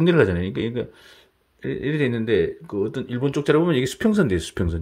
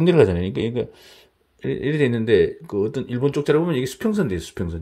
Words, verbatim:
내려가잖아요. 그러니까, 그러니까 이렇게 돼 있는데 그 어떤 일본 쪽 자료 보면 이게 수평선 돼요. 수평선.